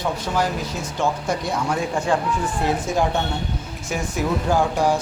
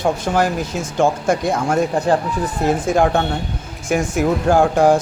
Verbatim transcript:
সবসময় machine stock থাকে আমাদের কাছে। আপনি শুধু সিএনসি রাউটার নয়, সিএনসি উড রাউটার,